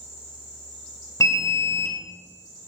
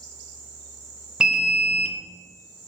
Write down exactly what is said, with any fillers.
(no speech)